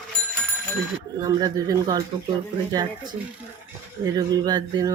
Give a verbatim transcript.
আমরা দুজন গল্প করে করে যাচ্ছি। রবিবার দিন